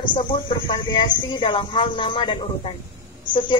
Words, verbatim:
tersebut bervariasi dalam hal nama dan urutan. Setiap